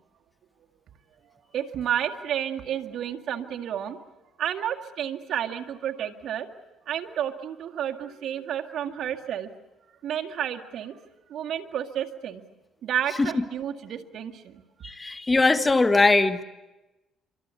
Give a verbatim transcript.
If my friend is doing something wrong, I'm not staying silent to protect her. I'm talking to her to save her from herself. Men hide things, women process things. That's a huge distinction. You are so right.